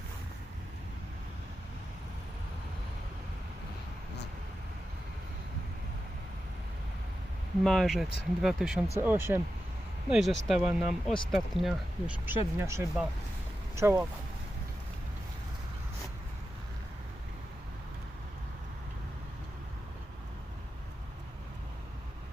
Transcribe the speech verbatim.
Marzec dwa tysiące ósmy. No i została nam ostatnia, już przednia szyba czołowa.